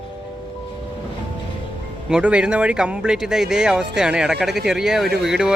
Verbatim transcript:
ഇങ്ങോട്ട് വരുന്ന വഴി കംപ്ലീറ്റ് ഇതാ ഇതേ അവസ്ഥയാണ്. ഇടക്കിടക്ക് ചെറിയ ഒരു വീട്